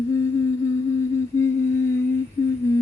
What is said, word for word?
(no speech)